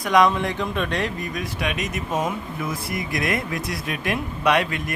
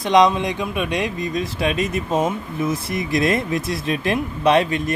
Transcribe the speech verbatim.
Assalamu alaikum. Today we will study the poem Lucy Gray, which is written by William